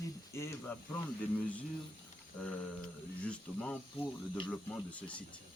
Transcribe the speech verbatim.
et va prendre des mesures euh, justement pour le développement de ce site.